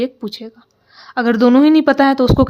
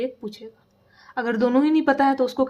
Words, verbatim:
एक पूछेगा। अगर दोनों ही नहीं पता है तो उसको